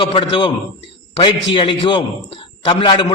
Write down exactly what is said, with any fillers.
படுத்தவும் பயிற்சி அளிக்கவும் தமிழ்நாடு